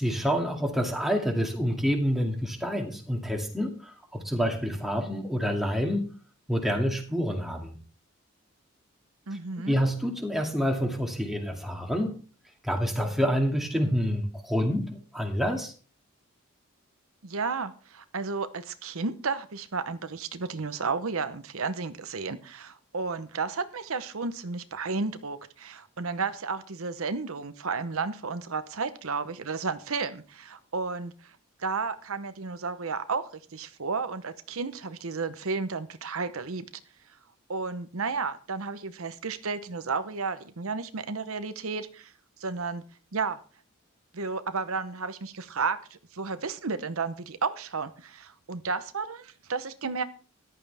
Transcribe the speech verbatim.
Sie schauen auch auf das Alter des umgebenden Gesteins und testen, ob zum Beispiel Farben oder Leim moderne Spuren haben. Wie Mhm. hast du zum ersten Mal von Fossilien erfahren? Gab es dafür einen bestimmten Grund, Anlass? Ja, also als Kind, da habe ich mal einen Bericht über Dinosaurier im Fernsehen gesehen. Und das hat mich ja schon ziemlich beeindruckt. Und dann gab es ja auch diese Sendung vor einem Land vor unserer Zeit, glaube ich, oder das war ein Film. Und da kam ja Dinosaurier auch richtig vor. Und als Kind habe ich diesen Film dann total geliebt. Und naja, dann habe ich eben festgestellt, Dinosaurier leben ja nicht mehr in der Realität, sondern ja, wir, aber dann habe ich mich gefragt, woher wissen wir denn dann, wie die ausschauen? Und das war dann, dass ich gemerkt